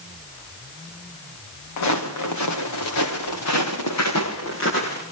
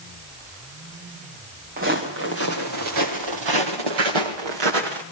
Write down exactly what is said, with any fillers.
(no speech)